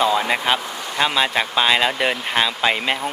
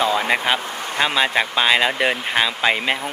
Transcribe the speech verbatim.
ต่อนะครับถ้ามาจากปายแล้วเดินทางไปแม่ฮ่อง